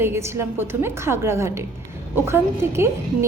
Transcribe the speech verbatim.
গেছিলাম প্রথমে খাগড়াঘাটে, ওখান থেকে